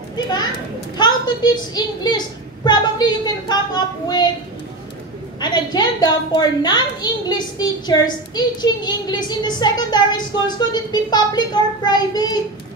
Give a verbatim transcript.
Diba? How to teach English? Probably you can come up with an agenda for non-English teachers teaching English in the secondary schools. Could it be public or private?